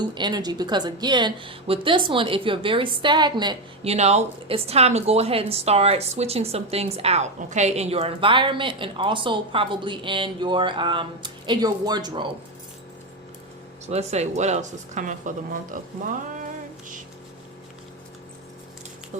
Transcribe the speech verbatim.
energy, because again with this one, if you're very stagnant, you know, it's time to go ahead and start switching some things out, okay, in your environment and also probably in your um in your wardrobe. So let's say what else is coming for the month of March.